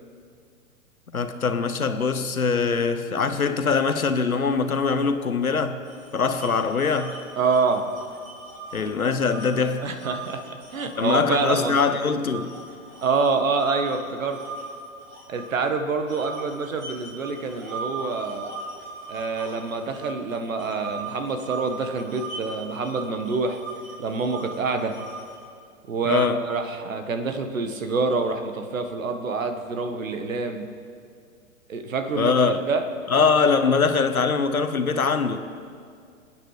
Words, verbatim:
اكتر مشهد، بص آه، عارف انت فاهم مشهد اللي هم لما كانوا بيعملوا القنبله في رصف العربيه. اه. المشهد ده ضحك. لما هو اكرم فعلا حسني قعد مضحك. قلته. اه اه ايوه افتكرت. انت عارف برضو اجمد مشهد بالنسبه لي كان اللي هو آه لما دخل لما آه محمد ثروت دخل بيت آه محمد ممدوح لما امه كانت قاعده، اه وراح كان داخل في السيجاره وراح مطفيها في الارض وقعد يضربه بالاقلام. فاكره المشهد اه ده؟ اه لما دخلت عليهم وكانوا في البيت عنده.